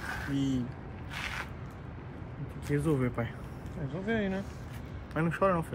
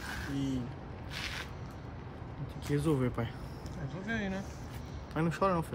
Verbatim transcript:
E... Tem que resolver, pai. Resolver aí, né? Mas não chora não, filho.